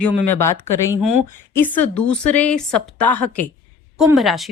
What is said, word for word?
video में मैं बात कर रही हूँ इस दूसरे सप्ताह के कुंभ राशि